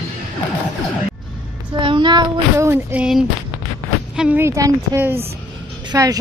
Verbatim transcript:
So now we're going in Henry Denter's treasure.